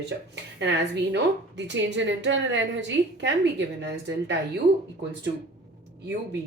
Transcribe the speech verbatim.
And as we know, the change in internal energy can be given as delta U equals to U B